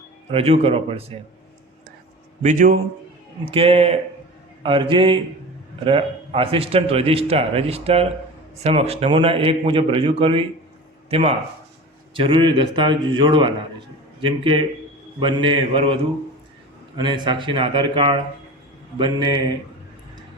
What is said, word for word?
રજૂ કરવો પડશે. બીજું કે અરજી આસિસ્ટન્ટ રજિસ્ટ્રાર રજિસ્ટ્રાર સમક્ષ નમૂના એક મુજબ રજૂ કરવી. તેમાં જરૂરી દસ્તાવેજ જોડવાના રહે છે, જેમ કે બંને વર વધુ અને સાક્ષીના આધાર કાર્ડ, બંને